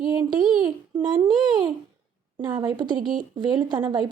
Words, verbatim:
ఏంటి నన్నే? నా వైపు తిరిగి వేలు తన వైపు